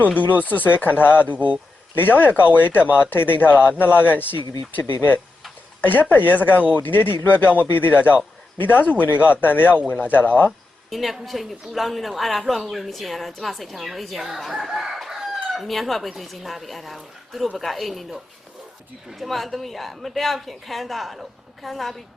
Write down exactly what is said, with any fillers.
သူလို့ဆွဆွဲခံထားရသူကိုလေကြောင်းရဲ့ကာဝယ်တက်မှာထိမ့်သိမ်းထားတာနှစ်လခန့်ရှိပြီဖြစ်ပေမဲ့အရက်ဖက်ရဲစခန်းကိုဒီနေ့ထိလွှဲပြောင်းမပေးသေးတာကြောင့်မိသားစုဝင်တွေကတန်တရားဝင်လာကြတာပါဒီနေ့ခုချိန်ပူလောင်းနေတော့အဲ့ဒါလွှမ်းဝင်မချင်းရတာကျမစိတ်ထားမအေးချမ်းပါဘူးမြန်လွှတ်ပေးသေးချင်းလာပြီအဲ့ဒါကိုသူတို့ဘက်ကအိတ်နေလို့ကျမအသမီးကမတရားဖြစ်ခန်းသားလို့ခန်းသားပြီး